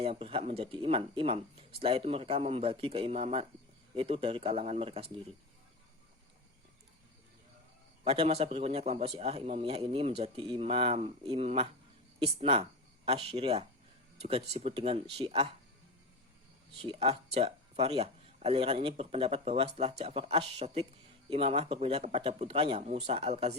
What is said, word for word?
yang berhak menjadi imam. Imam. Setelah itu mereka membagi keimaman itu dari kalangan mereka sendiri. Pada masa berikutnya kelompok Syiah Imamiyah ini menjadi imam imah Isna Asyiriyah, juga disebut dengan Syiah Syiah Ja'fariyah. Aliran ini berpendapat bahwa setelah Ja'far Asy-Shadiq, imamah berpindah kepada putranya Musa Al-Kazim